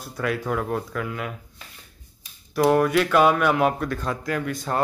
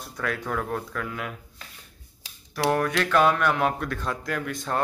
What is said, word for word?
सुथराई थोड़ा बहुत करना है। तो ये काम है, हम आपको दिखाते हैं अभी साफ